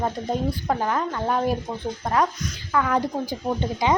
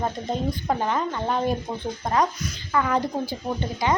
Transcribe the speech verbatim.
Water தான் use பண்ணுவேன். நல்லாவே இருக்கும் சூப்பராக. அது கொஞ்சம் போட்டுக்கிட்டேன்.